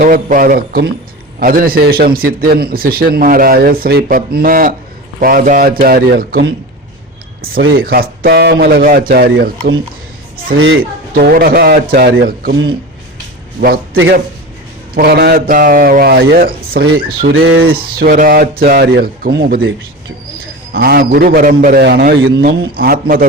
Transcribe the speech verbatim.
ഭഗവത്പാദർക്കും അതിനുശേഷം സിദ്ധ്യൻ ശിഷ്യന്മാരായ ശ്രീ പത്മപാദാചാര്യർക്കും ശ്രീ ഹസ്താമലകാചാര്യർക്കും ശ്രീ തോടകാചാര്യർക്കും വർത്തിക പ്രണതാവായ ശ്രീ സുരേശ്വരാചാര്യർക്കും ഉപദേശിച്ചു. ആ ഗുരുപരമ്പരയാണ് ഇന്നും ആത്മതത്വ